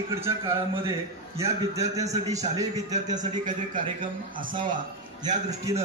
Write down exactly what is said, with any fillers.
इकडच्या काळामध्ये या विद्यार्थ्यांसाठी शालेय विद्यार्थ्यांसाठी काहीतरी कार्यक्रम असावा या दृष्टीनं